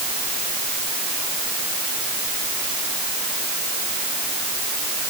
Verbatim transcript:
(no speech)